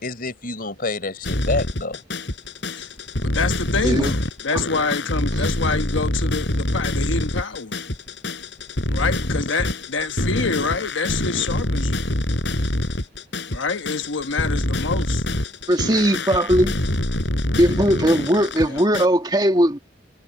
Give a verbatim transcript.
is if you gonna pay that shit back though. But that's the thing. Mm-hmm. That's why it comes. That's why you go to the the, the hidden power, right? Because that that fear, right? That shit sharpens you, right? It's what matters the most. Perceived properly. If we're if we're if we're okay with